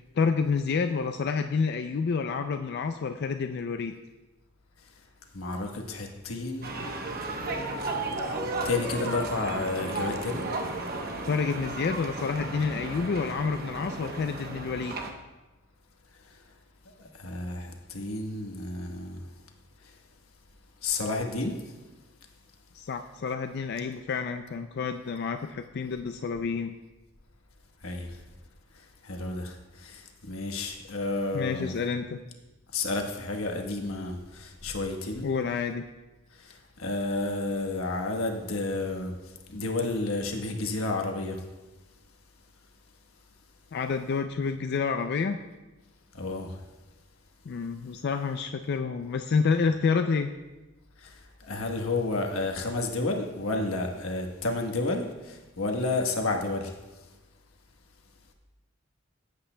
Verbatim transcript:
طارق بن زياد ولا صلاح الدين الأيوبي ولا عمرو بن العاص ولا خالد بن الوليد؟ معركة حطين. تاني كده الأربع إجابات تاني. طارق بن زياد ولا صلاح الدين الأيوبي ولا عمرو بن العاص ولا خالد بن الوليد؟ آه حطين آه صلاح الدين. صح، صلاح الدين الأيوبي فعلا كان قائد معركة حطين ضد الصليبيين. أيوه حلو ده. ماشي آه ماشي اسأل أنت. أسألك في حاجة قديمة شويتين. قول عادي. آه عدد دول شبه الجزيرة العربية. عدد دول شبه الجزيرة العربية؟ اه بصراحة مش فاكرهم، بس انت الاختيارات ايه؟ هل هو آه خمس دول ولا آه تمن دول ولا سبع دول؟